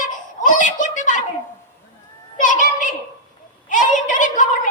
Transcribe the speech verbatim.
উল্লেখ করতে পারবেন। সেকেন্ডলি এই ইন্টারিম গভর্নমেন্ট